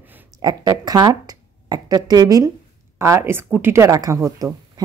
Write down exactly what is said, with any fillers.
একটা খাট, একটা টেবিল আর স্কুটিটা রাখা হতো।